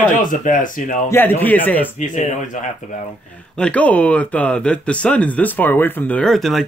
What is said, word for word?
Joe's the best, you know. Yeah, the P S As. The P S A, yeah. No one's half the battle. Yeah. Like, oh, if uh, the, the sun is this far away from the Earth, and like,